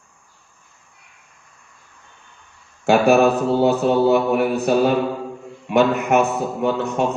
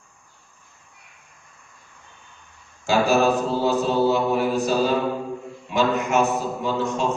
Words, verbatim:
Kata Rasulullah sallallahu alaihi wasallam, man has man khaf